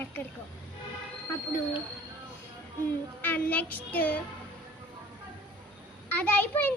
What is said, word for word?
ఎక్కడికో. అప్పుడు నెక్స్ట్ అది అయిపోయిన